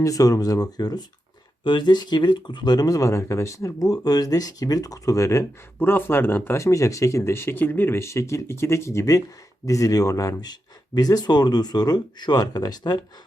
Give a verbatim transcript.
İkinci sorumuza bakıyoruz. Özdeş kibrit kutularımız var arkadaşlar. Bu özdeş kibrit kutuları bu raflardan taşmayacak şekilde şekil bir ve şekil ikideki gibi diziliyorlarmış. Bize sorduğu soru şu arkadaşlar.